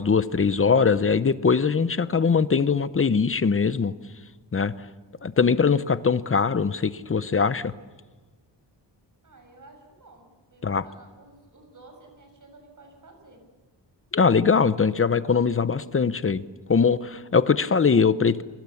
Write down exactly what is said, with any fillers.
duas, três horas, e aí depois a gente acaba mantendo uma playlist mesmo, né? Também para não ficar tão caro, não sei o que que você acha. Ah, eu acho bom. Tá. Eu, ah, os, os doces, assim, a tia também pode fazer. Ah, legal, então a gente já vai economizar bastante aí. Como é o que eu te falei, eu pre-